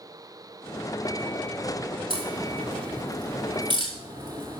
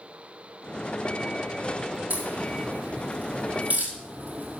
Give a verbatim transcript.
(no speech)